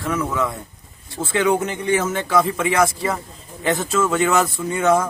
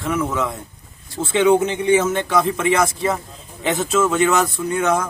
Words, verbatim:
खनन हो रहा है। उसके रोकने के लिए हमने काफ़ी प्रयास किया, एस एच ओ वजीराबाद सुन नहीं रहा